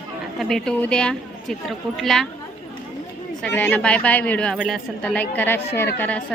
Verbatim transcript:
आता भेटू उद्या चित्रकूटला. सगळ्यांना बाय बाय. व्हिडिओ आवडला असेल तर लाईक करा, शेअर करा.